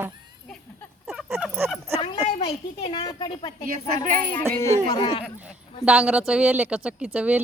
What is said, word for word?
चांगला आहे बाई तिथे ना कढीपत्त्याची डांगराचा वेल आहे का चक्कीचा वेल